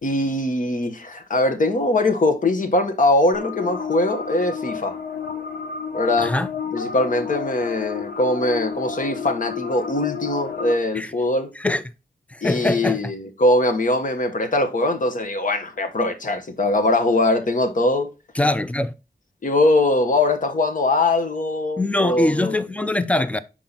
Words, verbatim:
Y, a ver, tengo varios juegos. Principalmente, ahora lo que más juego es FIFA, ¿verdad? Ajá. Principalmente me, como, me, como soy fanático último del fútbol y como mi amigo me, me presta los juegos, entonces digo, bueno, voy a aprovechar. Si estoy acá para jugar, tengo todo. Claro, claro. ¿Y vos, vos ahora estás jugando algo? No, y yo estoy O... jugando el StarCraft.